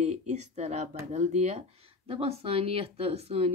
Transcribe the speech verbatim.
इस तरह बदल दिया दपा सानी सानी